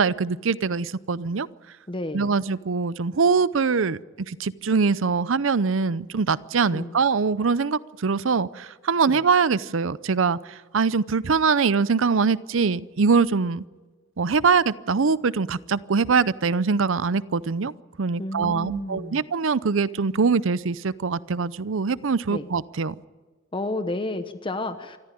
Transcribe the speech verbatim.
이렇게 느낄 때가 있었거든요. 그래 네. 가지고 좀 '호흡을 이렇게 집중해서 하면은 좀 낫지 음. 않을까?' 어 그런 생각도 들어서 한번 해 음. 봐야겠어요. 제가 '아이 좀 불편하네.' 이런 생각만 했지 이걸 좀 어 '해 봐야겠다. 호흡을 좀 각 잡고 해 봐야겠다.' 이런 생각은 안 했거든요. 그러니까 한번 해 음. 보면 그게 좀 도움이 될 수 있을 것 같아 가지고 해 보면 좋을 네. 것 같아요. 어 네. 진짜